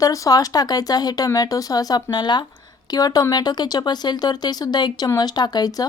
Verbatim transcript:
तर सॉस टाकायचं आहे, टोमॅटो सॉस आपल्याला, किंवा टोमॅटो केचप असेल तर ते सुद्धा एक चम्मच टाकायचं.